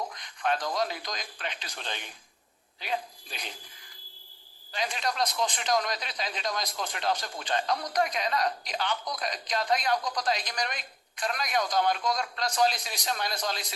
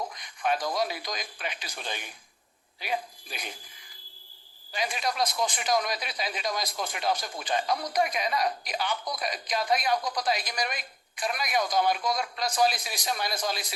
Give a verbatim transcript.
फायदा होगा, नहीं तो एक प्रैक्टिस हो जाएगी। ठीक है, देखिए sine theta plus cos theta one by three sine theta minus cos theta आपसे पूछा है। अब मुद्दा क्या है ना कि आपको क्या था कि आपको पता है कि मेरे भाई करना क्या होता है हमारे को, अगर प्लस वाली सीरीज से माइनस वाली